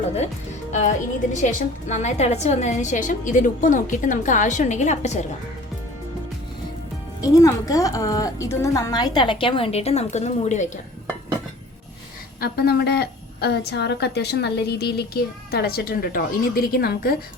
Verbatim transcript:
അത് ഇനി ഇതിന് ശേഷം നന്നായി തിളച്ച് വന്നതിന് ശേഷം ഇതിൽ ഉപ്പ് നോക്കിയിട്ട് നമുക്ക് ആവശ്യമുണ്ടെങ്കിൽ അപ്പം ചേർക്കാം. ഇനി നമുക്ക് ഇതൊന്ന് നന്നായി തിളയ്ക്കാൻ വേണ്ടിയിട്ട് നമുക്കൊന്ന് മൂടി വയ്ക്കാം. അപ്പം നമ്മുടെ ചാറൊക്കെ അത്യാവശ്യം നല്ല രീതിയിലേക്ക് തിളച്ചിട്ടുണ്ട് കേട്ടോ. ഇനി ഇതിലേക്ക് നമുക്ക്